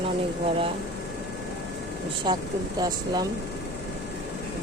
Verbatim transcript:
অনেক ভরা শাক তুলতে আসলাম।